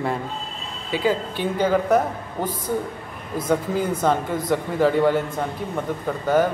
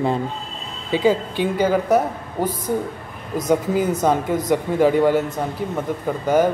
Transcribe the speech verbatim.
Man, ठीक है। King क्या करता है, उस जख्मी इंसान के, उस जख्मी दाढ़ी वाले इंसान की मदद करता है।